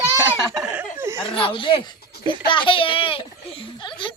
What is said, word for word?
अरे राहू दे. काय आहे